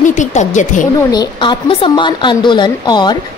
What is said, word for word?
राजनीतिक तज्ञ थे। उन्होंने आत्मसम्मान आंदोलन और